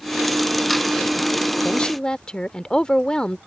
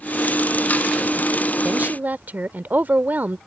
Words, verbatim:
Then she left her, and overwhelmed,